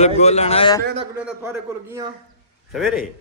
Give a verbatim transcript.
गोलन आया थोड़े कोल गियां सवेरे